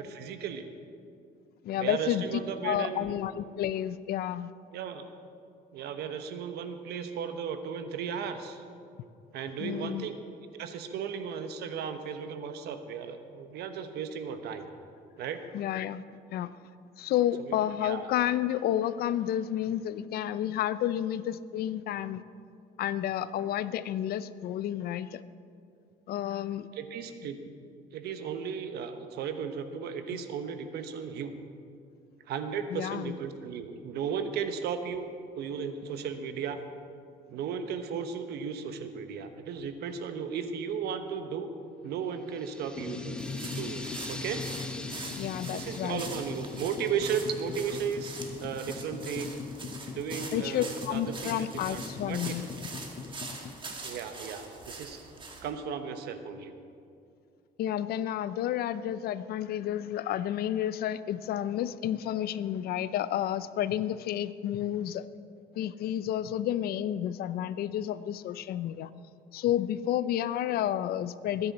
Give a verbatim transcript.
physically. Yeah, We are we're resting on sitting the bed uh, on and one place. Yeah. yeah, yeah, we are resting on one place for the two and three hours and doing one thing, Mm. just scrolling on Instagram, Facebook, and WhatsApp. We are we are just wasting our time, right? Yeah, yeah, yeah. So, So uh, we, how yeah, can we overcome this? Means that we can we have to limit the screen time and uh, avoid the endless scrolling, right? Um, it is it, it is only uh, sorry to interrupt you, but it is only depends on you. Hundred percent yeah, depends on you. No one can stop you to use social media. No one can force you to use social media. It is depends on you. If you want to do, no one can stop you to do it. Okay? yeah, It that's is all right. upon you. Motivation, motivation is uh, different thing. Doing It should uh, the other come thing is from different. us But if only. yeah, yeah, this is comes from yourself only. Yeah, then other uh, disadvantages, uh, the main reason it's uh, misinformation, right? Uh, spreading the fake news quickly is also the main disadvantages of the social media. So before we are uh, spreading